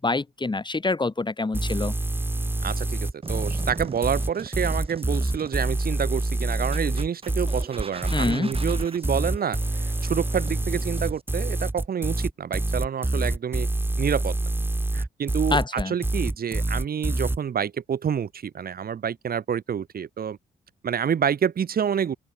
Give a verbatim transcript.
Bike কেনা সেটার গল্পটা কেমন ছিল? আচ্ছা ঠিক আছে। তো তাকে বলার পরে সে আমাকে বলছিল যে আমি চিন্তা করছি কিনা। কারণ এই জিনিসটা কেউ পছন্দ করে না। আপনি হুম। নিজেও যদি বলেন না, সুরক্ষার দিক থেকে চিন্তা করতে, এটা কখনোই উচিত না। বাইক চালানো আসলে একদমই নিরাপদ না। কিন্তু আচ্ছা। আসলে কি যে আমি যখন বাইকে প্রথম উঠি, মানে আমার বাইক কেনার পরেই তো উঠি। তো মানে আমি বাইকের পিছেও অনেক উঠ